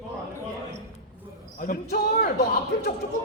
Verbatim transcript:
윤철 너 앞에 쪽 조금